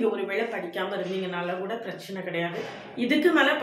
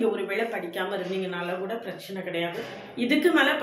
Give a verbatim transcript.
ஒருவேளை படிக்காம இருந்தீங்கனால கூட பிரச்சனை கிடையாது. இதுக்கு மேல